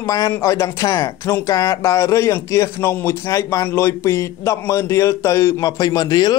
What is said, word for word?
ban oi đăng thả không ca đà rây ăn kia không mùi thái ban lôi pi đập mơn riel từ mà phây mơn riel